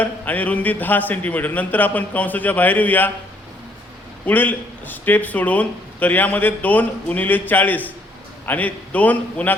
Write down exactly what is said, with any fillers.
आणि रुंदी दहा सेंटीमीटर. नंतर आपण कंसाच्या बाहेर येऊया. पुढील स्टेप सोडवून तर यामध्ये दोन गुणिले चाळीस आणि दोन गुणा